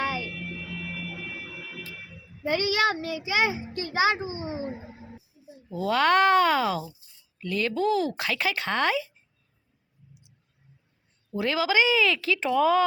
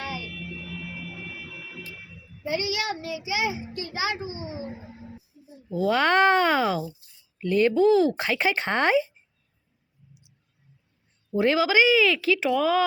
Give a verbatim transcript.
Wow, লেবু খাই খাই খাই। ওরে বাবারে কি টক।